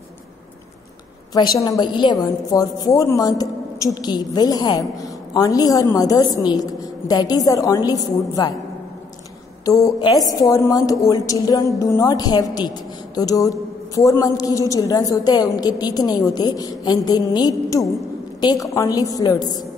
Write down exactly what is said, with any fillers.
Question number eleven. For four months, Chutki will have only her mother's milk. That is her only food. Why? तो as four month old children do not have teeth. तो जो four month की जो children होते हैं उनके teeth नहीं होते and they need to take only fluids.